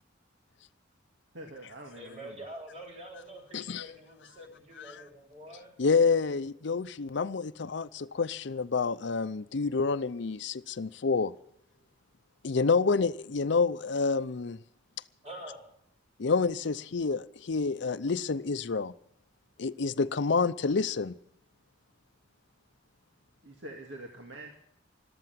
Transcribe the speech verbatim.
I don't Hey, even bro, know that. y'all don't know, y'all don't know Pixar in the new second Judaism, boy. Yeah, Yoshi, man wanted to ask a question about um Deuteronomy six and four. You know when it, you know, um, Uh, you know when it says here, here, uh, listen, Israel, it is the command to listen. You said, is it a command?